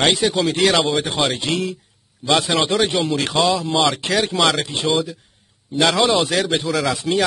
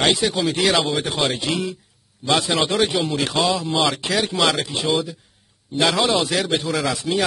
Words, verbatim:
رئیس کمیته روابط خارجی و سناتور جمهوریخواه مارک کرک معرفی شد، در حال حاضر به طور رسمی